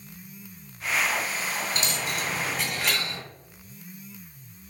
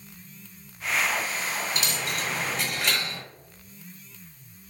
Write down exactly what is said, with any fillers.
(no speech)